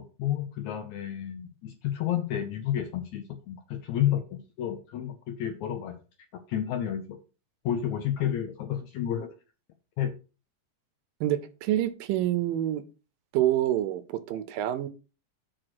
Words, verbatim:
고 그다음에 이십 대 초반 때 미국에 잠시 있었던 거 사실 두 군데밖에 없어서 저는 막 그렇게 뭐라고 하지 없긴 하네요. 이제 오십, 오십 개를 갖다 주신 거예요. 네. 근데 필리핀도 보통 대한